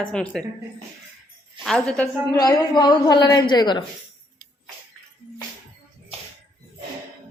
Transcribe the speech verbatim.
समस्ते आज जो तक बहुत भल एंजॉय करो।